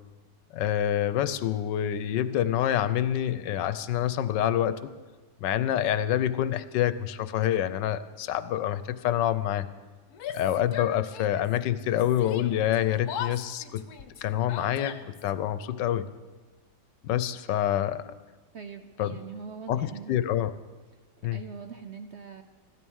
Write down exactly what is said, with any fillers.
آآ بس ويبدأ إن هو يعاملني آآ على أساس إن أنا مثلًا باضيّع له وقته، مع إن يعني ده بيكون احتياج مش رفاهية، يعني أنا ساعات بابقى محتاج فعلًا أقعد معاه، أوقات بابقى في أماكن كتير أوي وأقول ياه! يا ريتني بس كنت كان هو معايا كنت هابقى مبسوط أوي، بس ف طيب ف يعني هو مواقف واضح كتير آه، إمم. أيوه واضح إن أنت